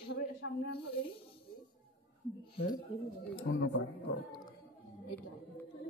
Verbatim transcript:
এভাবে সামনে আনবো এই অন্য পার্ট